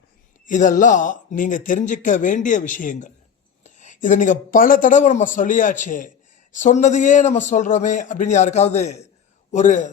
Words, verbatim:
இதெல்லாம் நீங்கள் தெரிஞ்சிக்க வேண்டிய விஷயங்கள். இதை நீங்கள் பல தடவை நம்ம சொல்லியாச்சு, சொன்னதையே நம்ம சொல்கிறோமே அப்படின்னு யாருக்காவது ஒரு